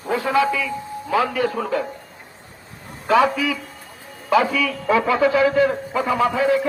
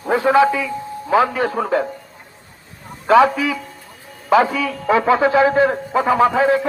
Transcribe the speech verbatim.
ঘোষণাটি মন দিয়ে শুনবেন। কার্তিকবাসী ও পথচারীদের কথা মাথায় রেখে